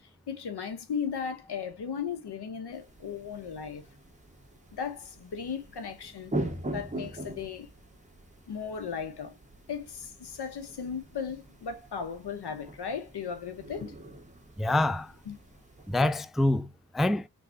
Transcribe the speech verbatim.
It reminds me that everyone is living in their own life. That's brief connection that makes the day more lighter. It's such a simple but powerful habit, right? Do you agree with it? Yeah, that's true. And